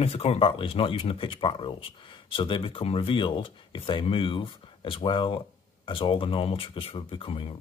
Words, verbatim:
if the current battle is not using the pitch black rules. So they become revealed if they move, as well as all the normal triggers for becoming